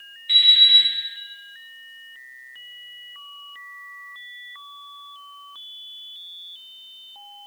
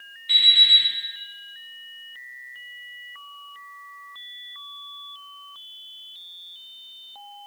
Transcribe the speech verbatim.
(no speech)